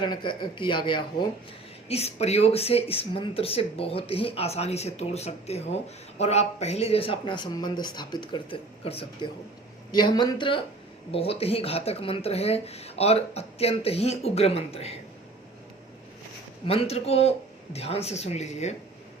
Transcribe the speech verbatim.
किया गया हो, इस प्रयोग से, इस मंत्र से बहुत ही आसानी से तोड़ सकते हो और आप पहले जैसा अपना संबंध स्थापित करते कर सकते हो। यह मंत्र बहुत ही घातक मंत्र है और अत्यंत ही उग्र मंत्र है। मंत्र को ध्यान से सुन लीजिए।